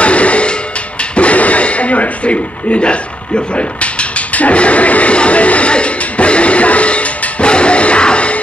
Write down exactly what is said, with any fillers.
Signore, Steve, yes, your friend.